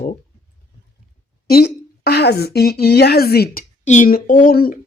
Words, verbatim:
he has he, he has it in own